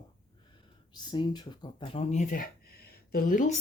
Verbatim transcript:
Seem to have got that on you there. The little